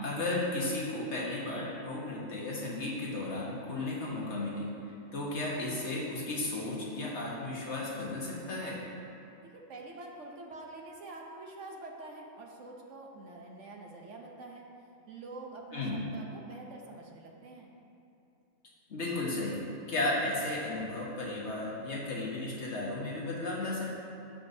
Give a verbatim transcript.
अगर किसी को पहली बार लोक नृत्य या संगीत के दौरान बोलने का मौका मिले, तो क्या इससे उसकी सोच या आत्मविश्वास बदल सकता है? देखिए, पहली बार खुलकर भाग लेने से आत्मविश्वास बढ़ता है और सोच को न, नया नजरिया मिलता है। लोग अपनी हम्म, क्षमता को बेहतर समझने लगते हैं। बिल्कुल सही। क्या ऐसे अनुभव परिवार या करीबी रिश्तेदारों में भी बदलाव ला सकते हैं?